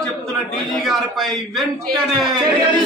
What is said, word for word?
చెప్తున్న డీజీ గారిపై వెంటనే